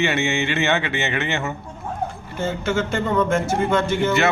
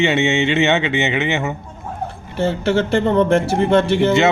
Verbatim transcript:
ਜਾਣੀਆਂ ਜਿਹੜੀਆਂ ਆ ਗੱਡੀਆਂ ਖੜੀਆਂ ਹੁਣ ਟਰੈਕਟਰ ਕੱਟੇ ਭਾਵੇਂ ਵਿੱਚ ਵੀ ਵੱਜ ਗਿਆ।